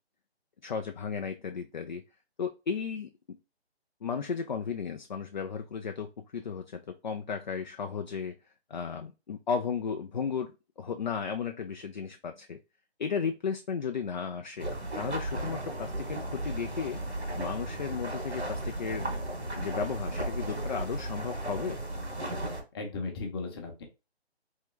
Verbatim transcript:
সহজে ভাঙে না ইত্যাদি, ইত্যাদি। তো এই মানুষের যে কনভেনিয়েন্স, মানুষ ব্যবহার করে যে এত উপকৃত হচ্ছে, এত কম টাকায় সহজে আ অভঙ্গু ভঙ্গুর হ না এমন একটা বিশেষ জিনিস পাচ্ছে। এটা রিপ্লেসমেন্ট যদি না আসে, তাহলে শুধুমাত্র প্লাস্টিকের ক্ষতি দেখে মানুষের মধ্যে থেকে প্লাস্টিকের যে ব্যবহার, সেটা কি দূর করা আদৌ সম্ভব হবে? একদমই ঠিক বলেছেন আপনি।